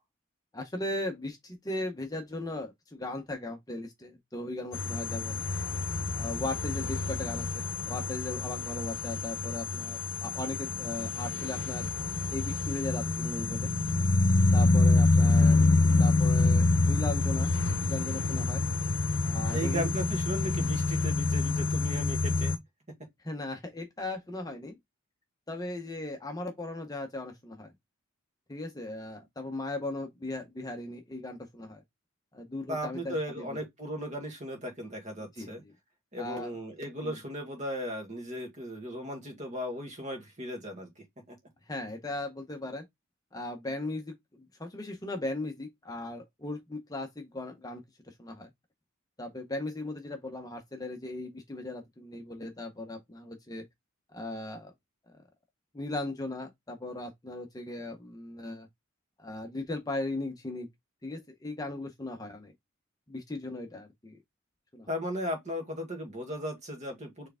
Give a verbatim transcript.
আসলে বৃষ্টিতে ভেজার জন্য কিছু গান থাকে আমার প্লেলিস্টে। তো ওই গানগুলো শোনা হয় যেমন আ ওয়ারফেজের বেশ কয়েকটা গান আছে। ওয়ারফেজের 'অবাক ভালোবাসা' তারপরে আপনার আ অনেকে আ আর্টসেলের আপনার 'এই বৃষ্টি ভেজা রাতগুলো' এই বলে। তারপরে আপনার তারপরে 'নীলাঞ্জনা', 'নীলাঞ্জনা' শোনা হয়। আর এই রবীন্দ্র গানটা কি শুনেন নাকি 'বৃষ্টিতে ভিজে, ভিজে তুমি আমি হেঁটে'? না, এটা শোনা হয়নি। তবে এই যে 'আমারও পরানো যাহা চায়' অনেক শোনা হয়। ঠিক আছে? আ তারপর 'মায়া বন বিহা বিহারিণী' এই গানটা শোনা হয়। আ 'দূর তা হতে আমি আপনি তো তারে এ পাবি অনেক বলে'। পুরোনো গানই শুনে থাকেন দেখা জি, যাচ্ছে। জি। আ এবং এগুলো হুম। শুনে বোধহয় আ নিজেকে রোমাঞ্চিত বা ওই সময় ফিরে যান আরকি। হ্যাঁ, এটা বলতে পারেন। আ ব্যান্ড মিউজিক সবচেয়ে বেশি শোনা ব্যান্ড মিউজিক আর ওল্ড ক্লাসিক গ গান কিছুটা শোনা হয়। তারপরে ব্যান্ড মিউজিকের মধ্যে যেটা বললাম আর্টসেলের এই যে 'এই বৃষ্টি ভেজা রাতে তুমি নেই' বলে, তারপরে আপনার হচ্ছে আ আ 'নীলাঞ্জনা', তারপর আপনার হচ্ছে গিয়ে উম আ আ 'লিটল পায়ে ইনিক ঝিনিক', ঠিক আছে? এই গানগুলো শোনা হয় অনেক। বৃষ্টির জন্য এটা আরকি শোনা তার হয়। মানে আপনার কথা থেকে বোঝা যাচ্ছে যে আপনি পুর